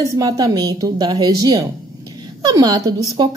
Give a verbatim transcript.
desmatamento da região. A Mata dos Cocatus